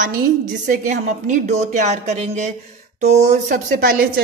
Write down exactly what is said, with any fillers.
पानी जिससे कि हम अपनी डो तैयार करेंगे। तो सबसे पहले